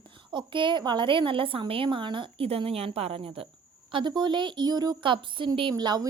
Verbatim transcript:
ഒക്കെ വളരെ നല്ല സമയമാണ് ഇതെന്ന് ഞാൻ പറഞ്ഞത്. അതുപോലെ ഈ ഒരു കപ്സിൻ്റെയും ലവ്